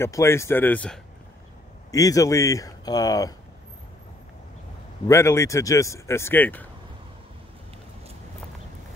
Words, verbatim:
a place that is easily, uh, readily to just escape.